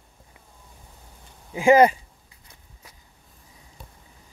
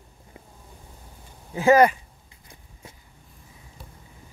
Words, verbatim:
Yeah.